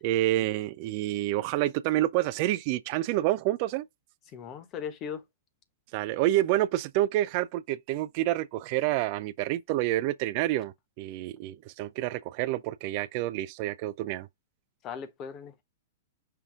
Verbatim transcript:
Eh, y ojalá y tú también lo puedas hacer y, y chance y nos vamos juntos, ¿eh? Sí, no, estaría chido. Dale. Oye, bueno, pues te tengo que dejar porque tengo que ir a recoger a, a mi perrito, lo llevé al veterinario y, y pues tengo que ir a recogerlo porque ya quedó listo, ya quedó tuneado. Dale, pues, René.